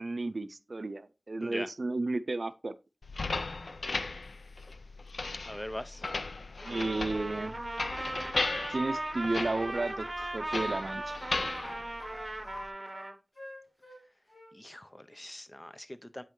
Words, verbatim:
ni de historia. Es, es, no es mi tema fuerte. A ver, vas. Eh, ¿Quién escribió la obra Don Quijote de la Mancha? Híjoles, no, es que tú, tam-